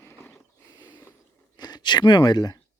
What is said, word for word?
Çıkmıyor mu elle?